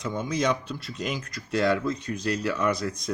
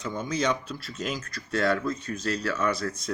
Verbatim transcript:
tamamı yaptım. Çünkü en küçük değer bu. iki yüz elli arz etse